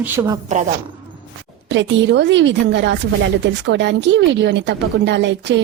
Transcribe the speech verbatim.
శుభప్రదం. ప్రతిరోజు ఈ విధంగా రాశి ఫలాలు తెలుసుకోవడానికి వీడియోని తప్పకుండా లైక్ చేయండి.